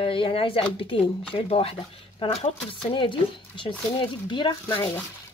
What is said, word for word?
يعني عايزه علبتين مش علبه واحده، فانا هحط في الصينيه دي عشان الصينيه دي كبيره معايا.